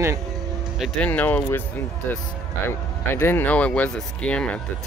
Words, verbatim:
I didn't know it wasn't this. I I didn't know it was a scam at the time.